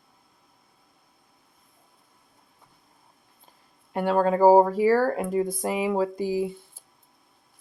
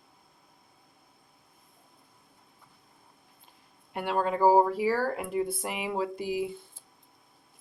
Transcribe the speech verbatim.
And then we're going to go over here and do the same with the